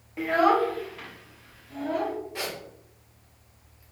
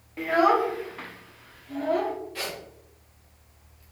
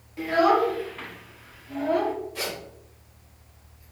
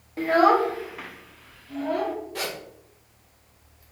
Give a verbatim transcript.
No. No.